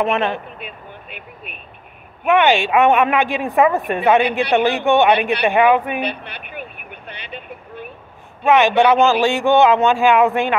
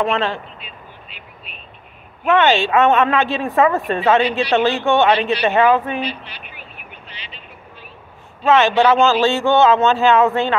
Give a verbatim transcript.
I want to do this once every week. Right. I, I'm not getting services. No, I didn't get the legal. True. I didn't get the housing. That's not true. You were signed up for group. Right, but I want legal. I want housing.